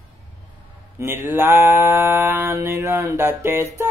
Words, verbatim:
Nella nella testa